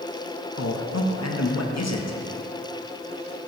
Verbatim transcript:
Or, oh Adam, what is it?